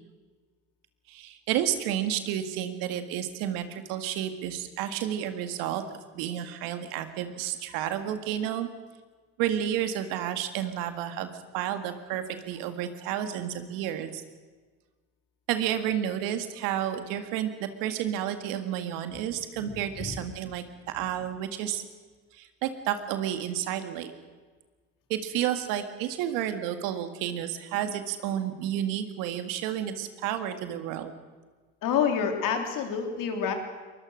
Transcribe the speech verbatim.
It is strange to think that its symmetrical shape is actually a result of being a highly active stratovolcano where layers of ash and lava have piled up perfectly over thousands of years. Have you ever noticed how different the personality of Mayon is compared to something like Taal, which is like tucked away inside a lake? It feels like each of our local volcanoes has its own unique way of showing its power to the world. Oh, you're absolutely right.